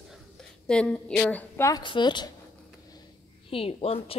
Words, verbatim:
Then your back foot, you want to